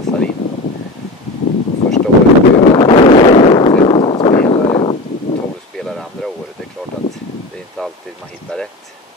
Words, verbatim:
passar in. Första året var jag tretton spelare, tolv spelare andra året. Det är klart att det är inte alltid man hittar rätt.